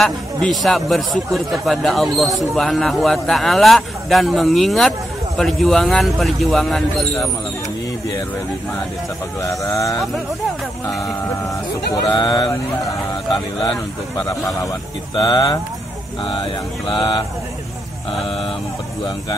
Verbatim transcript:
bisa bersyukur kepada Allah Subhanahu wa taala dan mengingat perjuangan-perjuangan beliau. Malam ini di R W lima Desa Pagelaran, uh, syukuran uh, tahlilan untuk para pahlawan kita uh, yang telah uh, memperjuangkan